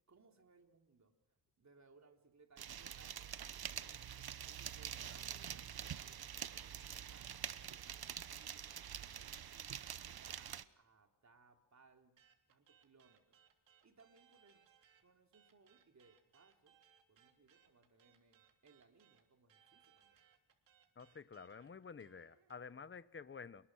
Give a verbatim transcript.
cómo se ve el mundo desde una bicicleta. A tapar tantos kilómetros. Y también con el, con el surfóvil y de paso, por un sitio para mantenerme en la línea como ejercicio también. No, sí, claro, es muy buena idea. Además de que, bueno,